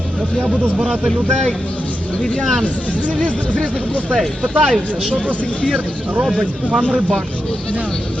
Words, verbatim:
От я буду збирати людей, львів'ян з, з, з різних областей. Питаю, що до сих пір робить пан Рибак.